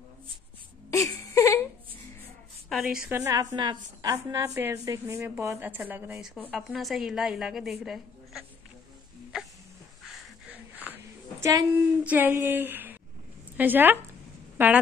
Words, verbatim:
और इसको ना अपना अपना पैर देखने में बहुत अच्छा लग रहा है। इसको अपना से हिला हिला के देख रहा है। चंचल ऐसा बड़ा